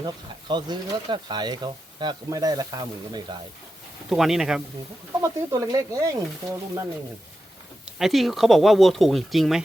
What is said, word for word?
เขาขายเขาซื้อเขาก็ขายให้เขาถ้าไม่ได้ราคาหมื่นก็ไม่ขายทุกวันนี้นะครับเขามาซื้อตัวเล็กๆเองตัวรุ่นนั่นเองไอ้ที่เขาบอกว่าวัวถูกจริงไหม